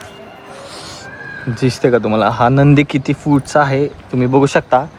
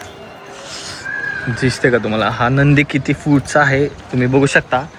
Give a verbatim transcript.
दिसते का तुम्हाला? हा नंदी किती फूटचा आहे तुम्ही बघू शकता.